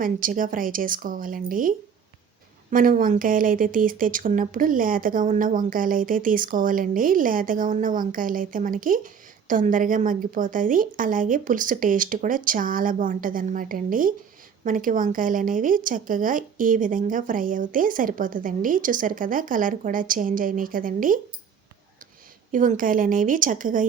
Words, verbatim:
మంచిగా ఫ్రై చేసుకోవాలండి. మనం వంకాయలు అయితే తీసి తెచ్చుకున్నప్పుడు లేతగా ఉన్న వంకాయలు అయితే తీసుకోవాలండి. లేతగా ఉన్న వంకాయలు అయితే మనకి తొందరగా మగ్గిపోతుంది, అలాగే పులుసు టేస్ట్ కూడా చాలా బాగుంటుంది అన్నమాట అండి. మనకి వంకాయలు అనేవి చక్కగా ఈ విధంగా ఫ్రై అవుతే సరిపోతుందండి. చూసారు కదా, కలర్ కూడా చేంజ్ అయినాయి కదండి. ఈ వంకాయలు అనేవి చక్కగా